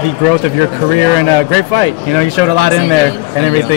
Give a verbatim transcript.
The growth of your career and a great fight. You know, you showed a lot in there and everything.